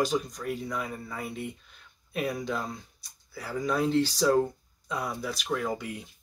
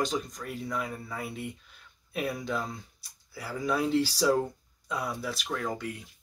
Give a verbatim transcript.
was looking for eighty-nine and ninety, and um, they had a ninety, so um, that's great. I'll be